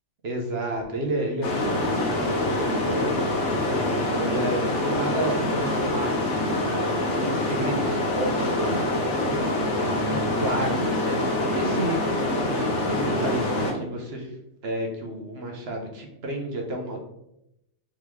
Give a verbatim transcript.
Exato. Ele, é- ele é muito bom. Ele é muito narrador demais, assim, cara. Ele tem vários. Esse, esse que você, é, que o Machado te prende até uma